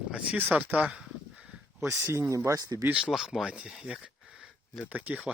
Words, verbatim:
А ці сорта осінні, бачите, більш лахматі, як для таких